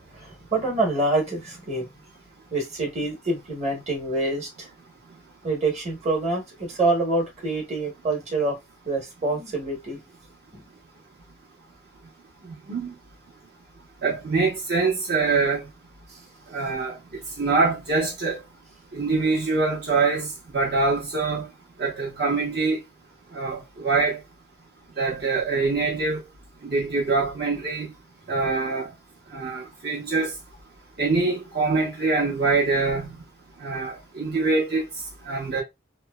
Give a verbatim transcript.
But on a larger scale, with cities implementing waste reduction programs, it's all about creating a culture of responsibility. That makes sense. Uh, uh, it's not just individual choice, but also that uh, committee uh, wide that uh, a native native documentary uh, uh, features any commentary and wide uh, uh, individuals and